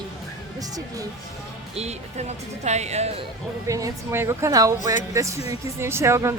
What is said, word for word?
wyścigi. I ten oto tutaj e, ulubieniec mojego kanału, bo jak widać filmiki z nim się ogląda